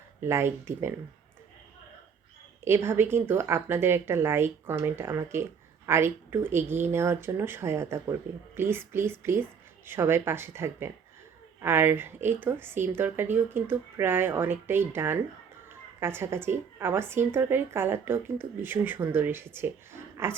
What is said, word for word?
Like দিবেন। এভাবে কিন্তু আপনাদের একটা লাইক কমেন্ট আমাকে আরেকটু এগিয়ে নেওয়ার জন্য সহায়তা করবে। প্লিজ প্লিজ প্লিজ সবাই পাশে থাকবেন। আর এই তো সিম তরকারিও কিন্তু প্রায় অনেকটাই ডান, কাছাকাছি। আমার সিম তরকারির কালারটাও কিন্তু ভীষণ সুন্দর এসেছে। আজ